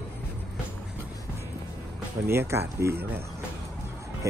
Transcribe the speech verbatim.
วันนี้อากาศดีนะเนี่ยเห็น